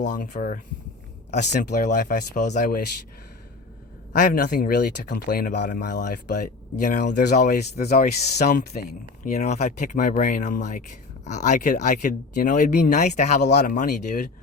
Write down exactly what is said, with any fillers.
long for a simpler life, I suppose. I wish. I have nothing really to complain about in my life, but, you know, there's always there's always something. You know, if I pick my brain, I'm like, I could, I could, you know, it'd be nice to have a lot of money, dude.